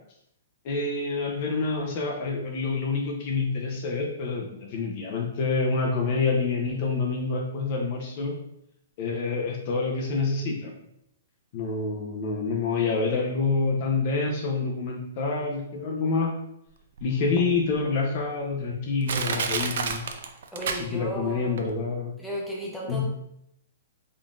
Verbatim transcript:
Eh, a ver una, o sea, eh, lo, lo único que me interesa ver, pero definitivamente una comedia livianita un domingo después del almuerzo eh, es todo lo que se necesita. No, no, no me voy a ver algo tan denso, un documental, quiero algo más ligerito, relajado, tranquilo, para reírme, Oye, porque la comedia en yo verdad... creo que vi ¿Mm? tantas